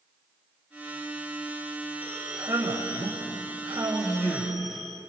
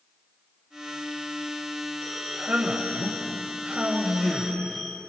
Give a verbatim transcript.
Hello, how are you?